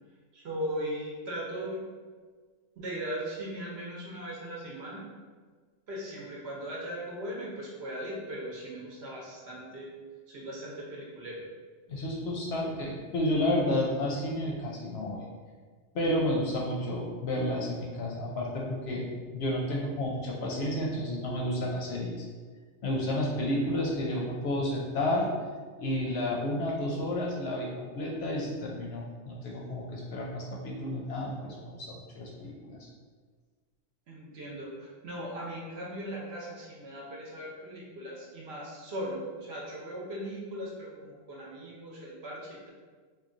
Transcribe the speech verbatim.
Yo hoy trato de ir al cine al menos una vez a la semana, pues siempre y cuando haya algo bueno y pues pueda ir, pero sí me gusta bastante, soy bastante peliculero. Eso es constante. Pues yo la verdad a cine casi no voy, pero me gusta mucho verlas en mi casa, aparte porque yo no tengo como mucha paciencia, entonces no me gustan las series. Me gustan las películas que yo me puedo sentar y la una, dos horas la vi completa y se terminó. No tengo como que esperar más capítulos ni nada, por eso me gustan mucho las películas. Entiendo. No, a mí en cambio en la casa sí me da pereza ver películas y más solo. O sea, yo veo películas, pero como con amigos, el parche y tal.